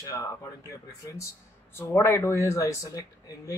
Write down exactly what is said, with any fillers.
uh, according to your preference. So what I do is I select English